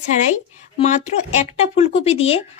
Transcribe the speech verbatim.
ছাড়াই মাত্র একটা ফুলকপি দিয়ে